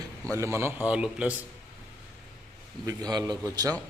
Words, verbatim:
మళ్ళీ మనం hall plus big హాల్లోకి వచ్చాం.